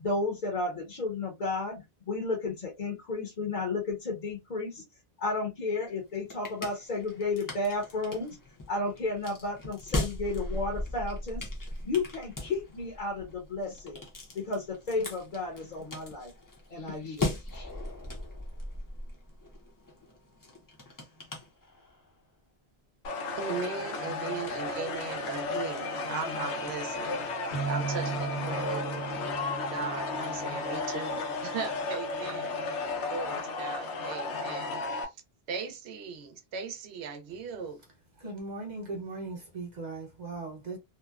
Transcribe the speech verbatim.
those that are the children of God. We looking to increase. We're not looking to decrease. I don't care if they talk about segregated bathrooms. I don't care enough about no segregated water fountains. You can't keep me out of the blessing because the favor of God is on my life. And I yield. Amen, amen, and amen, and again, I'm not listening. I'm touching it for God. He said, me too. Amen. Glory to God. Amen. Stacy, Stacy, I yield. Good morning, good morning, Speak Life. Wow, this,